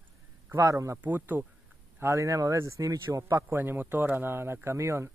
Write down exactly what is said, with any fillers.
kvarom na putu, ali nema veze, snimit ćemo pakovanje motora na, na kamion.